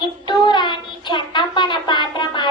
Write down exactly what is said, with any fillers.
ಕಿತ್ತೂರು ರಾಣಿ ಚೆನ್ನಮ್ಮನ ಪಾತ್ರ